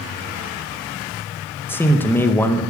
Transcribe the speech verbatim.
It seemed to me wonderful.